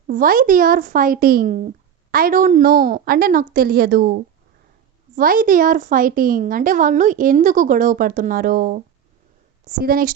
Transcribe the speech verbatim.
Why they are fighting? I don't know అంటే నాకు తెలియదు. వై దే ఆర్ ఫైటింగ్ అంటే వాళ్ళు ఎందుకు గొడవ పడుతున్నారో. See the next